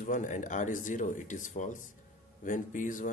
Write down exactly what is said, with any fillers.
one and R is zero, it is false. When P is one